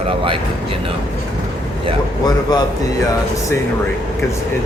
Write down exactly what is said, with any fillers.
but I like it, you know. Yeah. What, what about the uh, the scenery? Because it,